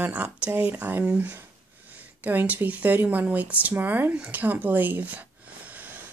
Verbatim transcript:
An update, I'm going to be thirty-one weeks tomorrow. Can't believe